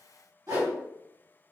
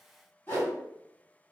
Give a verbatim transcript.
(no speech)